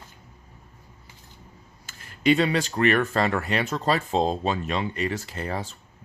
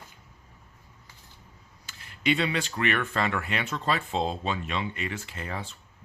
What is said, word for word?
Even Miss Greer found her hands were quite full when young Ada's chaos